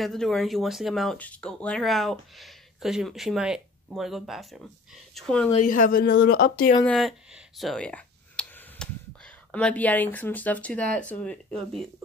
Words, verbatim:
at the door and she wants to come out, just go let her out because she, she might want to go to the bathroom. Just want to let you have a little update on that. So, yeah. I might be adding some stuff to that, so it, it'll be